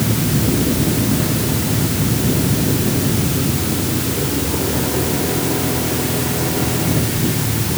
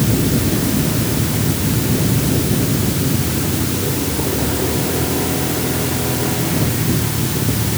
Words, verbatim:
(no speech)